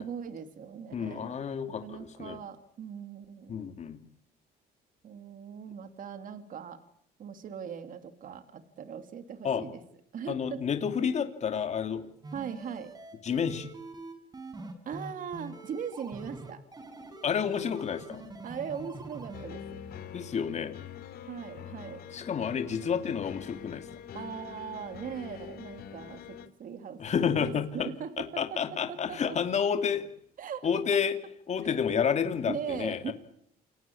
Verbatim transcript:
ごいですようん、あれはね。良かっなかなたですね。か、ううん、ん、うん。うん、またなんか面白い映画とかあったら教えてほしいあ、です。あの、ネトフリだったら、あの、はいはい。地面師。ああ、地面師見ました。あれ面白くないですか？あれ面白かったです。ですよね。はいはい。しかもあれ実話っていうのが面白くないですか？ ああ、ねえ、なんか、セックスリーハウス的なやつ。あんな大手、大手、大手でもやられるんだってね。ね